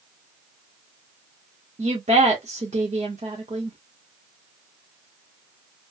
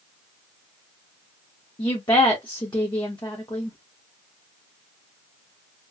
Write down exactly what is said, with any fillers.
"You bet," said Davy emphatically.